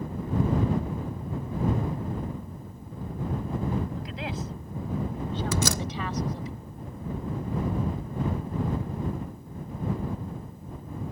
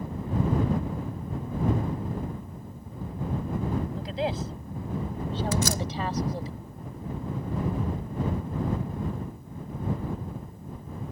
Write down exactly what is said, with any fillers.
Look at this. Show me where the tassels of the